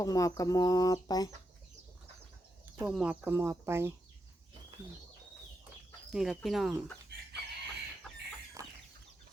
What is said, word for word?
พวกหมอบกับหมอบไปพวกหมอบกับหมอบไปนี่แหละพี่น้อง